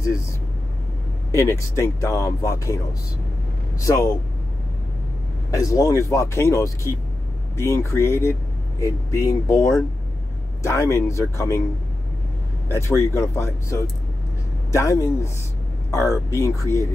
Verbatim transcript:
is in extinct um, volcanoes. So as long as volcanoes keep being created and being born, diamonds are coming. That's where you're going to find. So diamonds are being created.